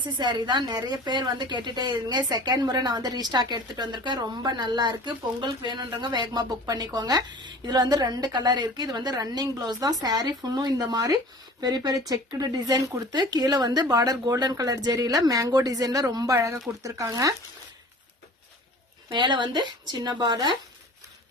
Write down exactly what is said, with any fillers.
Sorry தான் நிறைய பேர் வந்து கேட்டுட்டே இருங்க. செகண்ட் முறை நான் வந்து ரீஸ்டாக் எடுத்துட்டு வந்திருக்கேன். ரொம்ப நல்லா இருக்கு. பொங்கலுக்கு வேணும்ன்றவங்க வேகமா புக் பண்ணிக்கோங்க. இதுல வந்து ரெண்டு கலர் இருக்கு. இது வந்து ரன்னிங் பிளவுஸ் தான். சாரி ஃபுல்லும் இந்த மாதிரி பெரிய பெரிய செக்குடு டிசைன் கொடுத்து கீழே வந்து பார்டர் கோல்டன் கலர் ஜெரியில மேங்கோ டிசைன்ல ரொம்ப அழகா கொடுத்துருக்காங்க. மேல வந்து சின்ன பார்டர்,